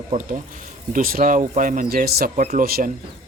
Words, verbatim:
पडतो. दुसरा उपाय म्हणजे सपट लोशन.